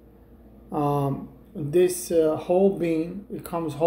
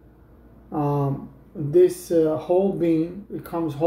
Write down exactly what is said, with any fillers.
um, this uh, whole bean becomes whole.